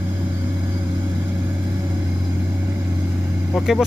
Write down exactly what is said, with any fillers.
Oke bos.